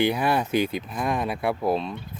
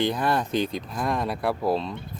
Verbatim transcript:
ตีห้าสี่สิบห้านะครับผม